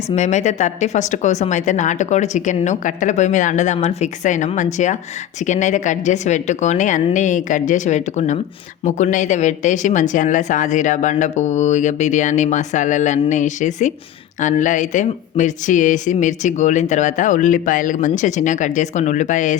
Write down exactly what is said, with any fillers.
మేమైతే thirty first కోసం అయితే నాటుకోడి చికెన్ను కట్టెల పొయ్యి మీద వండుదామని ఫిక్స్ అయినాం. మంచిగా చికెన్ అయితే కట్ చేసి పెట్టుకొని అన్నీ కట్ చేసి పెట్టుకున్నాం. ముక్కున్న అయితే పెట్టేసి మంచిగా అందులో సాజీరా, బండ పువ్వు, ఇక బిర్యానీ మసాలాలు అన్నీ వేసేసి అందులో అయితే మిర్చి వేసి మిర్చి గోలిన తర్వాత ఉల్లిపాయలు మంచిగా చిన్నగా కట్ చేసుకొని ఉల్లిపాయ వేసి